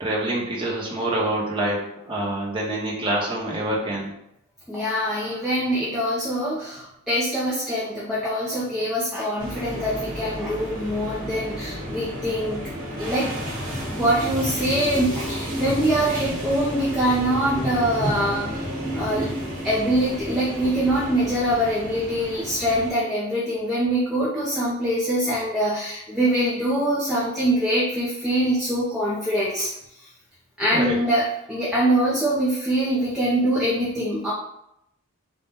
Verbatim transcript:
Traveling teaches us more about life uh, than any classroom ever can. Yeah, even it also test our strength, but also gave us confidence that we can do more than we think. Like what you say, when we are at home, we cannot uh, uh, ability, like we cannot measure our ability, strength, and everything. When we go to some places and uh, we will do something great, we feel so confident, Correct. and uh, yeah, and also we feel we can do anything.